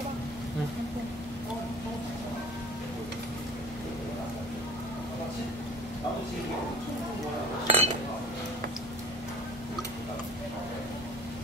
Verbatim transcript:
(no speech)